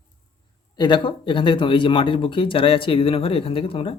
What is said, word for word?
এই দেখো এখান থেকে তোমরা এই যে মাটির বুকে যারাই আছে এই দুজনের ঘরে এখান থেকে তোমরা